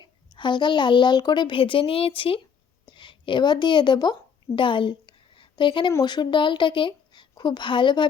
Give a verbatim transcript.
হালকা লাল লাল করে ভেজে নিয়েছি। এবার দিয়ে দেব ডাল। তো এখানে মসুর ডালটাকে খুব ভালোভাবে